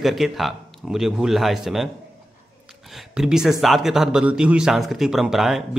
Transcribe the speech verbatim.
करके था, मुझे भूल रहा है इस समय। फिर विषय सात के तहत बदलती हुई सांस्कृतिक परंपराएं,